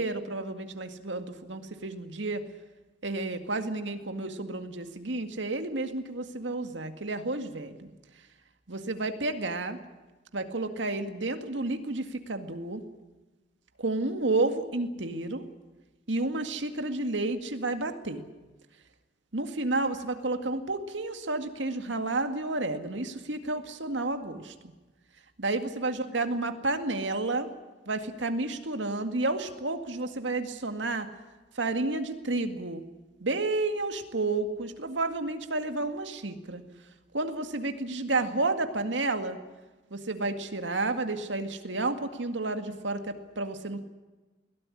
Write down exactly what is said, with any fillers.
provavelmente lá em cima do fogão que você fez no dia, é, quase ninguém comeu e sobrou no dia seguinte, é ele mesmo que você vai usar, aquele arroz velho. Você vai pegar, vai colocar ele dentro do liquidificador com um ovo inteiro e uma xícara de leite e vai bater. No final, você vai colocar um pouquinho só de queijo ralado e orégano. Isso fica opcional a gosto. Daí você vai jogar numa panela, vai ficar misturando e aos poucos você vai adicionar farinha de trigo. Bem aos poucos, provavelmente vai levar uma xícara. Quando você vê que desgarrou da panela, você vai tirar, vai deixar ele esfriar um pouquinho do lado de fora até para você não